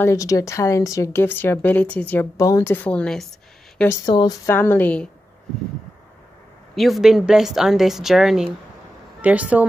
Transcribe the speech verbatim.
acknowledged your talents, your gifts, your abilities, your bountifulness, your soul family. You've been blessed on this journey. There's so